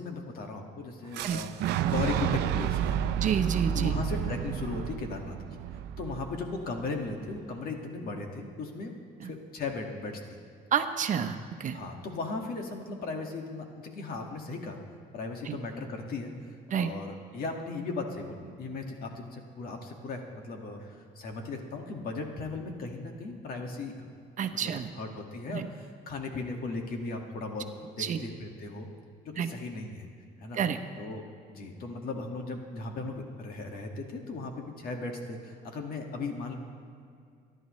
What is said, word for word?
मैं बस बता रहा हूँ आपको जैसे गौरी की टेक्निक है, जी, जी, जी। वहाँ से ट्रैकिंग शुरू होती है केदारनाथ की। तो वहाँ पे जो हमको कमरे मिले थे, वो कमरे इतने बड़े थे कि उसमें फिर छह बेड बेड्स थे। अच्छा, ओके, हाँ, तो वहाँ फिर ऐसा मतलब प्राइवेसी इतना देखिए हाँ, आपने सही कहा, प्राइवेसी तो राइट, मैटर करती है राइट, और ये आपने ये भी बात सही बोली। ये मैं ज आपसे से पूरा आपसे पूरा मतलब अ, सहमति रखता हूँ कि बजट ट्रैवल में कहीं न कहीं प्राइवेसी अच्छा, मतलब हर्ट होती है और राइट, खाने-पीने को लेके भी आप थोड़ा बहुत जी, देखते-फिरते हो, जो कि राइट, सही नहीं है, है ना? करेक्ट, तो जी, तो मतलब हम लोग जब जहाँ पे हम लोग रह रहते थे, तो वहाँ पे भी छह बेड्स थे। अगर मैं अभी मान